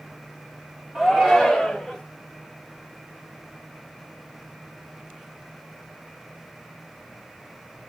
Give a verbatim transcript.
(no speech)